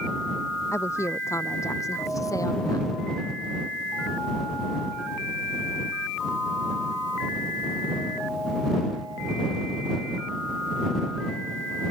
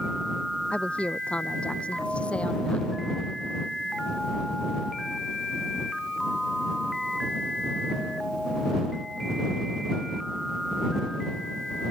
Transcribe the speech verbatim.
I will hear what Comrade Jackson has to say on that.